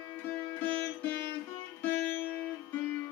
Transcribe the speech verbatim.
(no speech)